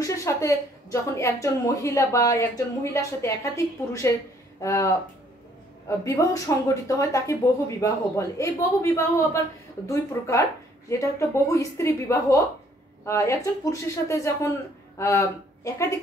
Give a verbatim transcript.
পুরুষের সাথে যখন একজন মহিলা বা একজন মহিলার সাথে একাধিক পুরুষের বিবাহ সংগঠিত হয় তাকে বহু বিবাহ বলে। এই বহু বিবাহ আবার দুই প্রকার, যেটা একটা বহু স্ত্রী বিবাহ, একজন পুরুষের সাথে যখন একাধিক